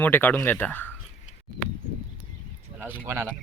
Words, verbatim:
मोठे काढून घेता. अजून कोणाला